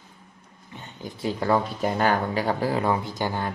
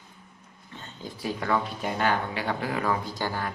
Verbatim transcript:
เอฟซีก็ลองพิจารณาเบิ่งเด้อครับเด้อลองพิจารณา